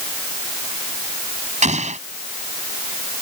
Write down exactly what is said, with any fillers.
(no speech)